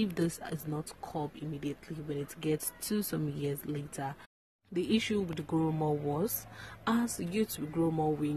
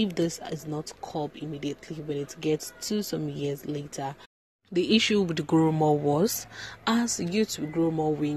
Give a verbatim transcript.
if this is not curbed immediately when it gets to some years later, the issue would grow more worse as youth will grow more wings